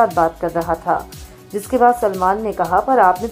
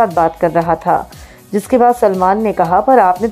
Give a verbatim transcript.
बात कर रहा था, जिसके बाद सलमान ने कहा, पर आपने